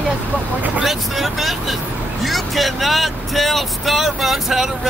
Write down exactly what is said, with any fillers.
Yes, but we're That's their business. You cannot tell Starbucks how to